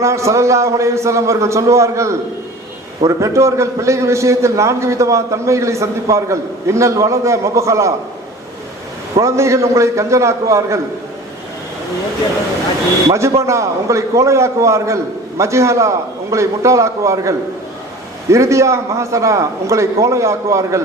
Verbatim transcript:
ஸல்லல்லாஹு அலைஹி வஸல்லம் அவர்கள் சொல்லுவார்கள், ஒரு பெற்றோர்கள் பிள்ளைகள் விஷயத்தில் நான்கு விதமான தன்மைகளை சந்திப்பார்கள். இன்னல் வலத மபுகலா, குழந்தைகள் உங்களை கஞ்சனாக்குவார்கள். மஜ்பனா, உங்களை கோழையாக்குவார்கள். மஜ்ஹலா, உங்களை முட்டாளாக்குவார்கள். இறுதியாக மஹசனா, உங்களை கோழையாக்குவார்கள்.